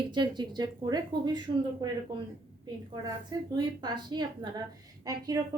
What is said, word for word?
Zigzag zigzag করে খুবই সুন্দর করে এরকম প্রিন্ট করা আছে। দুই পাশেই আপনারা একই রকম